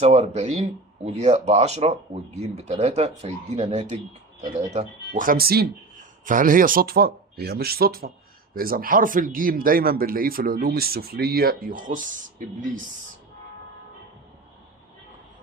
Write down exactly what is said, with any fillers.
تساوي أربعين والياء بعشرة والجيم بتلاتة، فيدينا ناتج تلاتة وخمسين. فهل هي صدفة؟ هي مش صدفة. فإذا حرف الجيم دايما بنلاقيه في العلوم السفلية يخص إبليس.